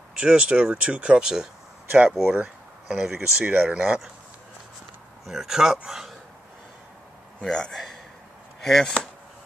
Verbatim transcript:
just over two cups of tap water. I don't know if you can see that or not. We got a cup. We got half